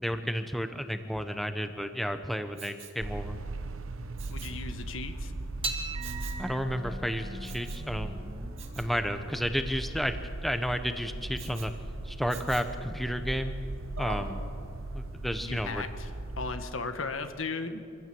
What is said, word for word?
They would get into it, I think, more than I did, but yeah, I would play it when they came over. Would you use the cheats? I don't remember if I used the cheats. I don't. I might have, because I did use. The, I I know I did use cheats on the StarCraft computer game. Um, there's you know. Act on StarCraft, dude.